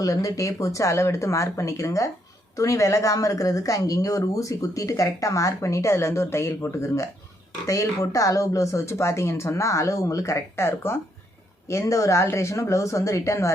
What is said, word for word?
இருந்து டேப் வச்சு அளவெடுத்து மார்க் பண்ணிக்கிறங்க. துணி விலகாமல் இருக்கிறதுக்கு அங்கங்கே ஒரு ஊசி குத்திட்டு கரெக்டாக மார்க் பண்ணிவிட்டு அதில் வந்து ஒரு தையல் போட்டுக்கிறங்க. தையல் போட்டு அளவு ப்ளவுஸை வச்சு பார்த்தீங்கன்னு சொன்னால் அளவு உங்களுக்கு கரெக்டாக இருக்கும். எந்த ஒரு ஆல்ட்ரேஷனும் ப்ளவுஸ் வந்து ரிட்டன் வர